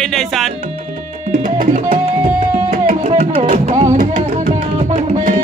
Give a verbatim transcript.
ndeysaan